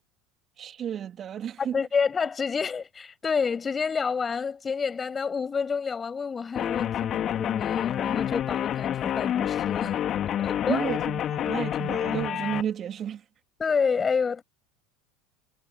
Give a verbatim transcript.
是的，他直接他直接对直接聊完，简简单单五分钟聊完，问我还有问题吗？我说没有，然后就把我赶出办公室了。我也挺好，我也挺好，我五分钟就结束了。对，哎呦，